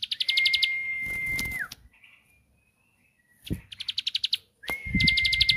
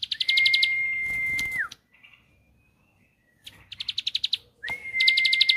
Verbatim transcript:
(no speech)